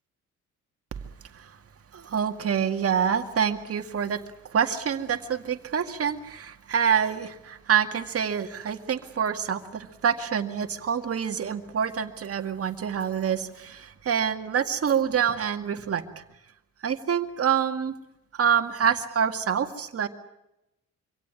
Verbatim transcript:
Okay, yeah, thank you for that question. That's a big question. Uh, I can say, I think for self reflection, it's always important to everyone to have this. And let's slow down and reflect. I think um, um, ask ourselves, like,